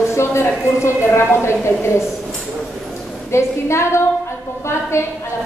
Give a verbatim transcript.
de recursos de ramo treinta y tres, destinado al combate a la